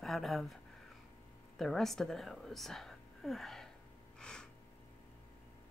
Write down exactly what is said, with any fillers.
out of the rest of the nose.